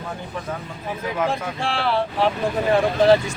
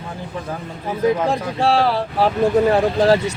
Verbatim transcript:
माननीय प्रधानमंत्री अम्बेडकर जी का आप लोगों ने आरोप लगा जिस